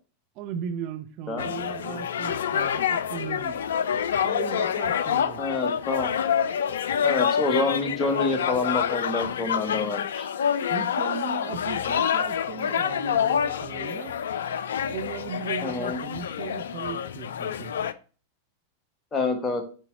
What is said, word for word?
Onu bilmiyorum şu an. She's a really bad singer, but we love her. Evet, tamam. Evet, o zaman Johnny'ye falan bakalım, belki onlarda var. Evet, evet.